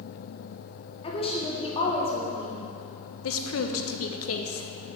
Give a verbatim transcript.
I wish you would be always with me. This proved to be the case.